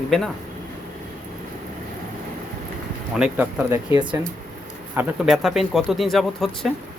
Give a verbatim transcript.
দেখবে না, অনেক ডাক্তার দেখিয়েছেন, আপনার তো ব্যথা পেন কতদিন যাবত হচ্ছে?